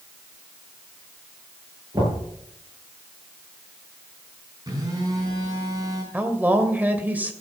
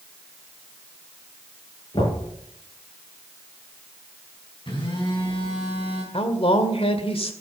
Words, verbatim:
How long had he